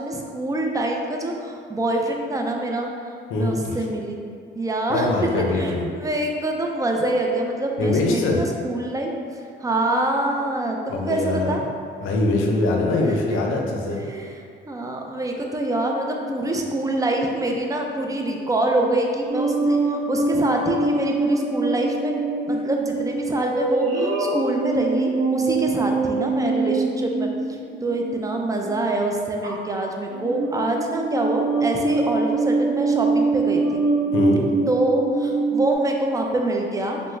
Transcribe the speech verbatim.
School time का जो boyfriend था ना मेरा, मैं हुँ। उससे मिली क्या यार। बात है, बढ़िया। मेरे को तो मज़ा ही आ गया, मतलब हिमेश बेसिकली तो सर? School life. हाँ, तुमको कैसे बढ़िया। पता? भाई हिमेश को याद है ना, हिमेश को याद है अच्छे से। हाँ, मेरे को तो यार मतलब पूरी स्कूल लाइफ मेरी ना पूरी रिकॉल हो गई कि मैं उससे उसके साथ ही थी मेरी पूरी स्कूल लाइफ में। मतलब जितने भी साल में वो स्कूल में रही, उसी के साथ थी ना मैं रिलेशनशिप में। तो इतना मज़ा आया उससे मिलके आज मेरे को। आज ना क्या हुआ, ऐसे ही ऑल ऑफ अ सडन मैं शॉपिंग पे गई थी, हुँ। तो वो मेरे को वहाँ पे मिल गया।